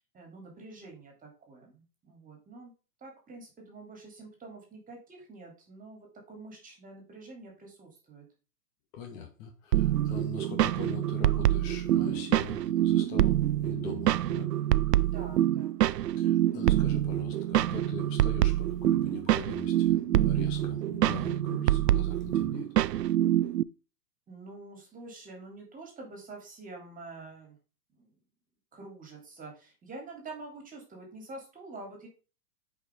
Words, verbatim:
Э, ну, напряжение такое. Вот. Ну, так, в принципе, думаю, больше симптомов никаких нет, но вот такое мышечное напряжение присутствует. Понятно. А, насколько я понял, ты работаешь а, сидя за столом и дома, да? Да, да. А, скажи, пожалуйста, когда ты встаешь по какой-либо необходимости а, резко, голова кружится, в глазах не темнеет? Ну, слушай, ну не то чтобы совсем э, кружится. Я иногда могу чувствовать не со стула, а вот